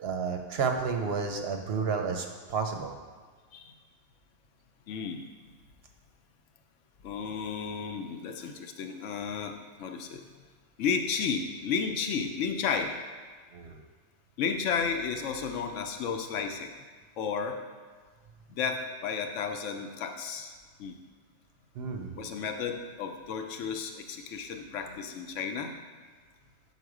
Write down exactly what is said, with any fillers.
Uh, trampling was as brutal as possible. Hmm. Um, that's interesting. Uh, how do you say? Li Chi, Ling Chi, Ling Chai. Ling Chai is also known as slow slicing or death by a thousand cuts. Hmm. Hmm. Was a method of torturous execution practiced in China.